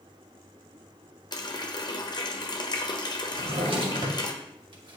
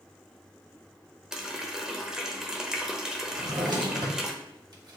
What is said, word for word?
(no speech)